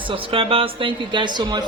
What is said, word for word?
subscribers. Thank you guys so much